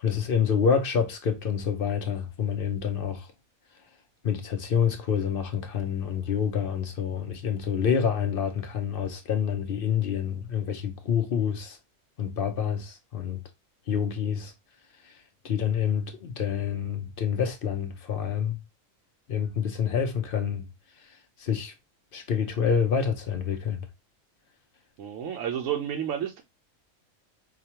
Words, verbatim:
Und dass es eben so Workshops gibt und so weiter, wo man eben dann auch Meditationskurse machen kann und Yoga und so. Und ich eben so Lehrer einladen kann aus Ländern wie Indien, irgendwelche Gurus und Babas und Yogis, die dann eben den, den Westlern vor allem eben ein bisschen helfen können, sich spirituell weiterzuentwickeln. Also so ein Minimalist